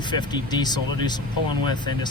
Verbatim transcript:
fifty diesel to do some pulling with and just